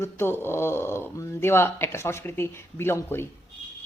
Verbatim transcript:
গুরুত্ব দেওয়া একটা সংস্কৃতি বিলং করি।